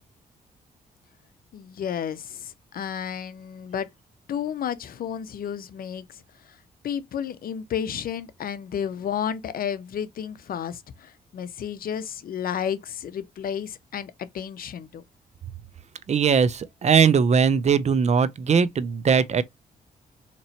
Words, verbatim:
Yes, and but too much phones use makes people impatient and they want everything fast. Messages, likes, replies, and attention too. Yes, and when they do not get that